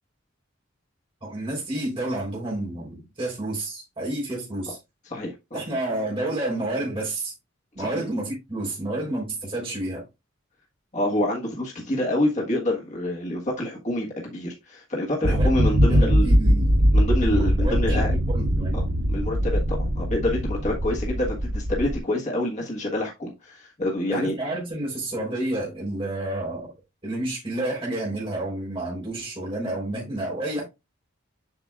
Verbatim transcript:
أو الناس دي الدولة عندهم فيها فلوس حقيقي، فيها اه، فلوس. صحيح صحيح احنا دولة موارد بس، موارد صحيح. وما فيش فلوس، موارد ما بتستفادش بيها. اه، هو عنده فلوس كتيرة قوي، فبيقدر آه، الإنفاق الحكومي يبقى كبير. فالإنفاق تخيل الحكومي من ضمن لما ال... تيجي من ضمن ال... من ضمن مرتبات كتير الأ- جدا يعني. اه، من المرتبات طبعا. اه، بيقدر يدي مرتبات كويسة جدا، فبتدي استابيليتي كويسة قوي للناس اللي شغالة حكومة. آه، هل انت يعني عارف ان في السعودية اللي, اللي مش بيلاقي حاجة يعملها او ما عندوش شغلانة او مهنة او اي